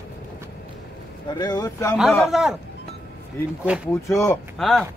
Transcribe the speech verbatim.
अरे ओ सांबा, हाँ सरदार, इनको पूछो हाँ